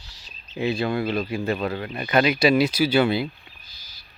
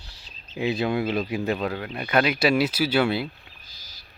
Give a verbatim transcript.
এই জমিগুলো কিনতে পারবেন। খানিকটা নিচু জমি,